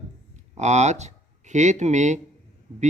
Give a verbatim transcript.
आज खेत में